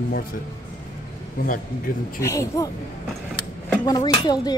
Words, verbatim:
Worth it. We're not getting cheap. Hey, look. You want a refill, dear?